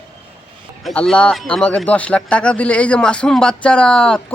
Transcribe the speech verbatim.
আল্লাহ আমাকে দশ লাখ টাকা দিলে এই যে মাসুম বাচ্চারা